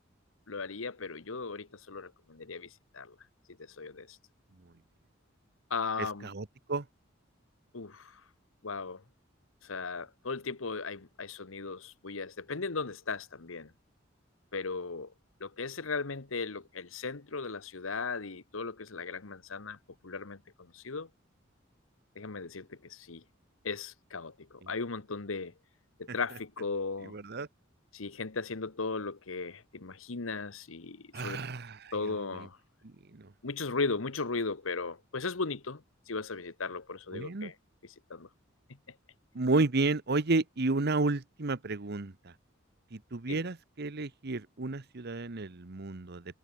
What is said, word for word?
Lo haría, pero yo ahorita solo recomendaría visitarla, si te soy honesto. Muy bien. ¿Es Am, caótico? uf, guau. O sea, todo el tiempo hay hay sonidos, bullas, depende en dónde estás también, pero lo que es realmente lo el centro de la ciudad y todo lo que es la Gran Manzana, popularmente conocido, déjame decirte que sí, es caótico. Sí. Hay un montón de de Sí, tráfico, ¿verdad? sí, gente haciendo todo lo que te imaginas y sobre Ay, ya me todo imagino. mucho ruido, mucho ruido, pero, pues, es bonito si vas a visitarlo, por eso digo Bueno. que visitando. Muy bien. Oye, y una última pregunta. Si Dime. tuvieras que elegir una ciudad en el mundo de